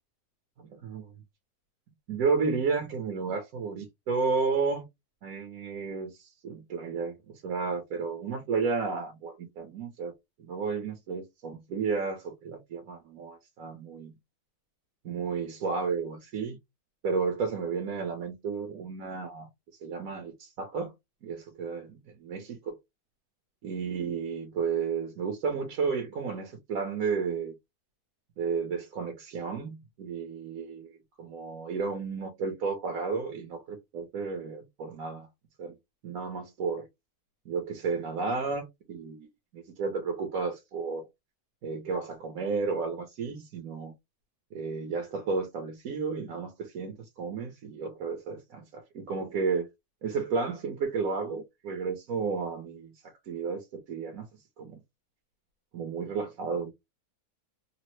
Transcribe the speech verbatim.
Mm, Yo diría que mi lugar favorito es playa, o sea, pero una playa bonita, ¿no? O sea, luego hay unas playas que son frías o que la tierra no está muy, muy suave o así, pero ahorita se me viene a la mente una que se llama Ixtapa, y eso queda en, en México. Y pues me gusta mucho ir como en ese plan de de desconexión y como ir a un hotel todo pagado y no preocuparte por nada. O sea, nada más por, yo qué sé, nadar y ni siquiera te preocupas por eh, qué vas a comer o algo así, sino eh, ya está todo establecido y nada más te sientas, comes y otra vez a descansar. Y como que ese plan, siempre que lo hago, regreso a mis actividades cotidianas, así como, como muy relajado.